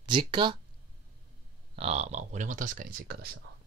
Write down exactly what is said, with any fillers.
実家？ああ、まあ俺も確かに実家だしな。